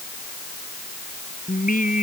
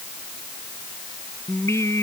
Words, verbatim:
Me.